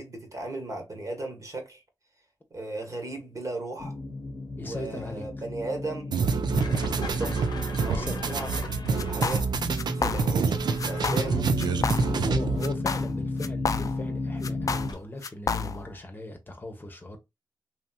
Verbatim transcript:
بتتعامل مع بني آدم بشكل آه، غريب بلا روح، يسيطر عليك. وبني آدم بالظبط بيصنع حاجات في أفلام. هو هو فعلا بالفعل بالفعل احنا، انا ما بقولكش ان انا ما مرش عليا التخوف والشعور